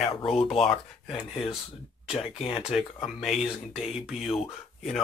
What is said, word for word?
at Roadblock and his gigantic, amazing debut, you know,